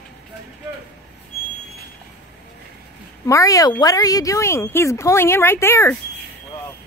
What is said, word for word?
Mario, what are you doing? He's pulling in right there.